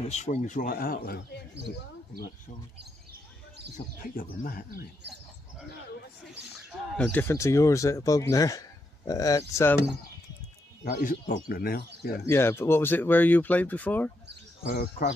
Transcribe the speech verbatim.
It swings right out though, on that side. It's a pig of a mat, isn't it? No different to yours at Bognor. At um. That is at Bognor now. Yeah. Yeah, but what was it? Where you played before? Uh,